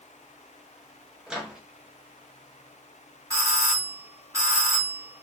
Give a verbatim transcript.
(no speech)